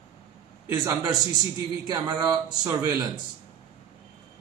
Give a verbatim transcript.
is under C C T V camera surveillance.